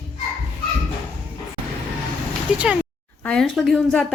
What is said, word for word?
किती छान. आयन्सला घेऊन जात